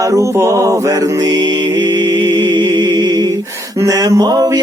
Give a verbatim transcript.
Поверни, немов